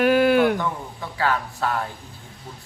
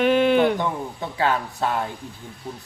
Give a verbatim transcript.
ก็ต้องต้องการทรายอิฐหินปูน